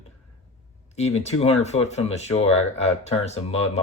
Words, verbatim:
even two hundred foot from the shore, I, I turned some mud